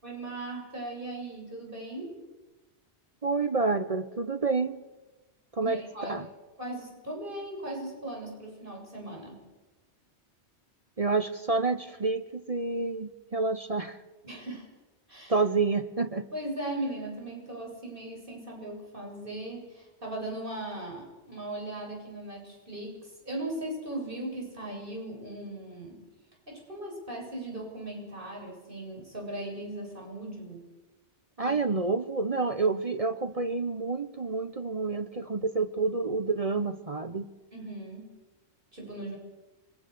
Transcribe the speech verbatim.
Oi, Marta, e aí, tudo bem? Oi, Bárbara, tudo bem? Como E é que aí, tu qual- tá? quais, tô bem, quais os planos para o final de semana? Eu acho que só Netflix e relaxar sozinha. Pois é, menina, também tô assim meio sem saber o que fazer. Tava dando uma, uma olhada aqui no Netflix. Eu não sei se tu viu que saiu um. É tipo uma espécie de documentário, assim, sobre a Elisa Samúdio. Ah, é novo? Não, eu vi, eu acompanhei muito, muito no momento que aconteceu todo o drama, sabe? Uhum. Tipo no jornal.